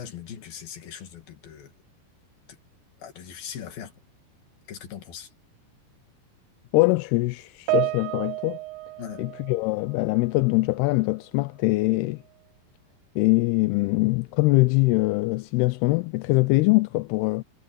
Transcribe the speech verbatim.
je me dis que c'est c'est quelque chose de, de, de, de- bah, de difficile à faire, quoi. Qu'est-ce que tu en penses? Ouais, non, je suis, je suis assez d'accord avec toi. Ouais. Et puis, euh, bah, la méthode dont tu as parlé, la méthode SMART, est, est, hum, comme le dit euh, si bien son nom, est très intelligente, quoi, pour, euh,